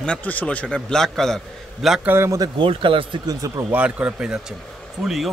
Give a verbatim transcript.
মাত্র ষোলোশো। এটা ব্ল্যাক কালার, ব্ল্যাক কালারের মধ্যে গোল্ড কালার সিকোয়েন্সের উপর ওয়ার্ক করা পেয়ে যাচ্ছেন ফুলি